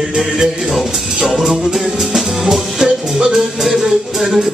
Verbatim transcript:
Hey, hey, hey, ho,